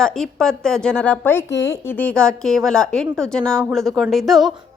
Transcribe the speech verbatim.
ಇಪ್ಪತ್ತು ಜನರ ಪೈಕಿ ಇದೀಗ ಕೇವಲ ಎಂಟು ಜನ ಉಳಿದುಕೊಂಡಿದ್ದು